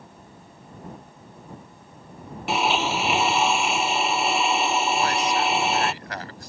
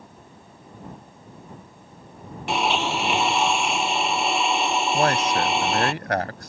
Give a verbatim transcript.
Why, sir, the very acts